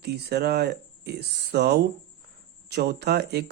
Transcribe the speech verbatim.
तीसरा सौ, चौथा एक